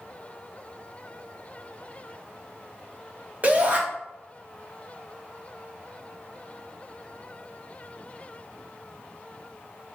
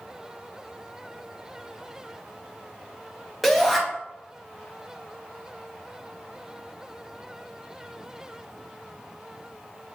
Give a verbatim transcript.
(no speech)